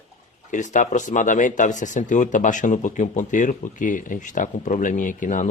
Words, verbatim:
Ele está aproximadamente, estava em sessenta e oito, está baixando um pouquinho o ponteiro, porque a gente está com um probleminha aqui na